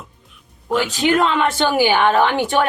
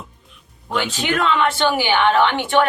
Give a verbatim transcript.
ওই ছিল আমার সঙ্গে আর আমি চলে